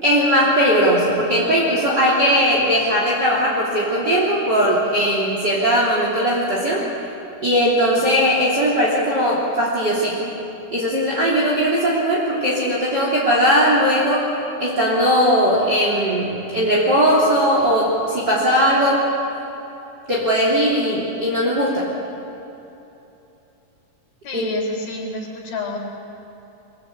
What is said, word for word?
es más peligroso, porque después incluso hay que dejar de trabajar por cierto tiempo, por en cierto momento de la gestación, y entonces eso les parece como fastidiosísimo. Y eso se dice, ay, yo no quiero que seas mujer porque si no te tengo que pagar luego estando en, en reposo, o si pasa algo, te puedes ir y, y no nos gusta. Sí, eso sí, lo he escuchado.